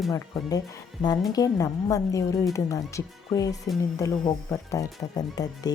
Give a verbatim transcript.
ಮಾಡಿಕೊಂಡೆ. ನನಗೆ ನಮ್ಮ ಮಂದಿಯವರು ಇದು ನಾನು ಚಿಕ್ಕ ವಯಸ್ಸಿನಿಂದಲೂ ಹೋಗಿ ಬರ್ತಾ ಇರ್ತಕ್ಕಂಥದ್ದೇ